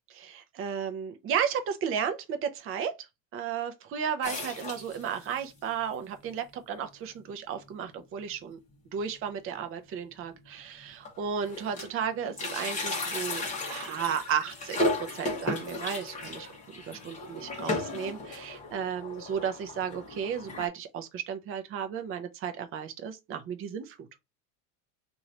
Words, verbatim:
Ähm, ja, ich habe das gelernt mit der Zeit. Äh, früher war ich halt immer so immer erreichbar und habe den Laptop dann auch zwischendurch aufgemacht, obwohl ich schon durch war mit der Arbeit für den Tag. Und heutzutage ist es eigentlich so, ja, achtzig Prozent sagen wir mal. Ich kann mich die Überstunden nicht rausnehmen, ähm, so dass ich sage: „Okay, sobald ich ausgestempelt habe, meine Zeit erreicht ist, nach mir die Sinnflut.“